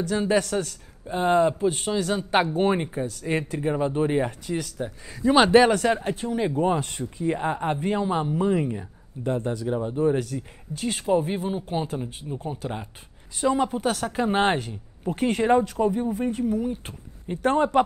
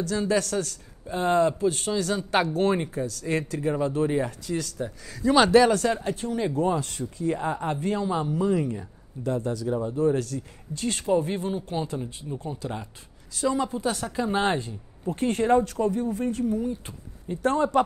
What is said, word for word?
dizendo dessas uh, posições antagônicas entre gravador e artista. E uma delas era, tinha um negócio que a, havia uma manha da, das gravadoras de disco ao vivo no, contra, no, no contrato. Isso é uma puta sacanagem, porque em geral o disco ao vivo vende muito. Então é papo